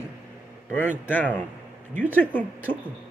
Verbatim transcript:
burned down. You took a, took a